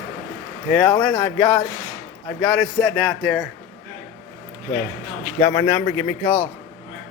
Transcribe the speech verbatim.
Hey, Alan, I've got, I've got it sitting out there. So, got my number, give me a call.